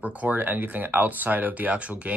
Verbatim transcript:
record anything outside of the actual game.